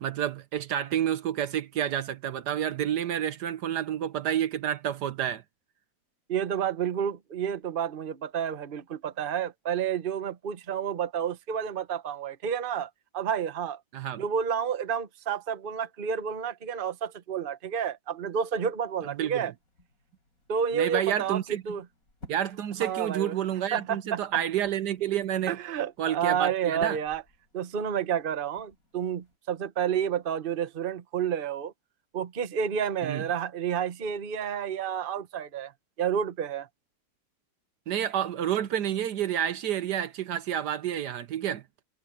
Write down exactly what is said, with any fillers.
मतलब स्टार्टिंग में उसको कैसे किया जा सकता है बताओ यार। दिल्ली में रेस्टोरेंट खोलना तुमको पता ही है कितना टफ होता है। ये तो बात बिल्कुल, ये तो बात मुझे पता है भाई, बिल्कुल पता है। पहले जो मैं पूछ रहा हूँ वो बताओ, उसके बाद मैं बता पाऊंगा, ठीक है ना। अब भाई हाँ, जो हाँ बोल रहा हूँ एकदम साफ साफ बोलना, क्लियर बोलना, ठीक है ना, और सच सच बोलना, ठीक है। अपने दोस्त से झूठ मत बोलना, ठीक है। बिल्कुल। तो ये नहीं मुझे भाई यार बताओ तुमसे, कि तू। यार तुमसे हाँ क्यों भाई। झूठ बोलूंगा यार, तुमसे तो आइडिया लेने के लिए मैंने कॉल किया, बात अरे किया है यार ना। यार, तो सुनो मैं क्या कर रहा हूँ। तुम सबसे पहले ये बताओ, जो रेस्टोरेंट खोल रहे हो वो किस एरिया में है, हम्म। रहा- रिहायशी एरिया है या आउटसाइड है या रोड पे है। नहीं, अ, रोड पे नहीं है, ये रिहायशी एरिया है, अच्छी खासी आबादी है यहाँ, ठीक है।